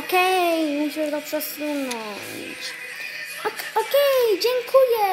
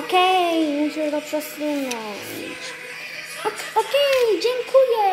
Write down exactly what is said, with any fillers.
Okej, okay, muszę to przesunąć. Okej, okay, dziękuję.